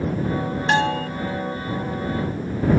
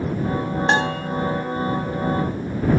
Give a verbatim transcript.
(no speech)